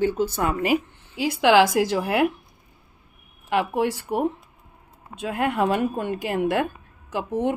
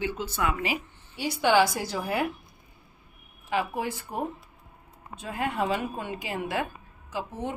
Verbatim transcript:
बिल्कुल सामने। इस तरह से जो है आपको इसको जो है हवन कुंड के अंदर कपूर